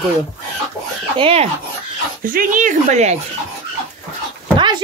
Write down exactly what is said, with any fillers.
Э, жених, блядь.